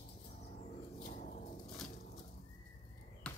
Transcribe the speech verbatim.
(no speech)